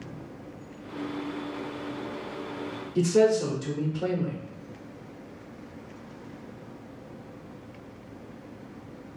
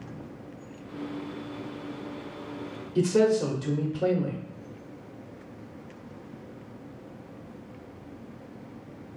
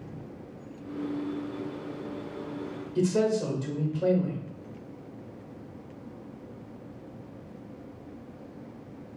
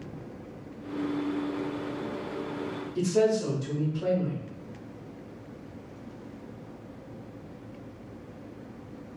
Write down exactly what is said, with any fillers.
He said so to me plainly.